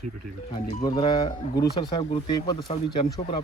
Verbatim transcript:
ਠੀਕ ਹੈ ਠੀਕ ਹੈ ਹਾਂਜੀ ਗੁਰਦੁਆਰਾ ਗੁਰੂ ਸਰ ਸਾਹਿਬ ਗੁਰੂ ਤੇਗ ਬਹਾਦਰ ਸਾਹਿਬ ਦੀ ਚਰਨ ਛੋਹ ਪ੍ਰਾਪਤ